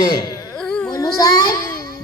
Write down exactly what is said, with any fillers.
બોલું સાહેબ?